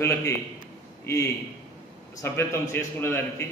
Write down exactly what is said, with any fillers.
వీళ్ళకి ఈ సభ్యత్వం చేసుకునేదానికి